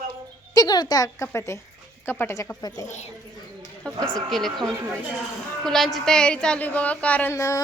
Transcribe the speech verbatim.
तिकडं त्या कपात आहे, कपाटाच्या कपात आहे. कसं केले खाऊन ठेवले. फुलांची तयारी चालू आहे बघा, कारण